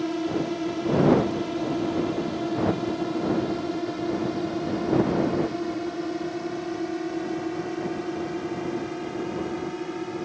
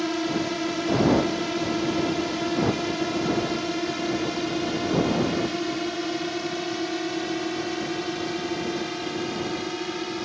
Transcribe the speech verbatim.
(no speech)